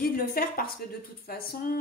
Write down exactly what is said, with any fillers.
de le faire parce que de toute façon